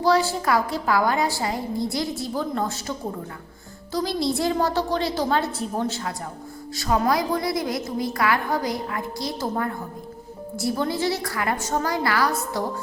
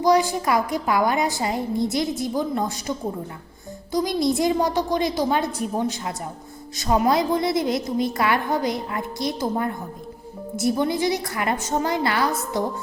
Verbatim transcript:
বয়সে কাউকে পাওয়ার আশায় নিজের জীবন নষ্ট করো না। তুমি নিজের মতো করে তোমার জীবন সাজাও। সময় বলে দেবে তুমি কার হবে আর কে তোমার হবে। জীবনে যদি খারাপ সময় না আসতো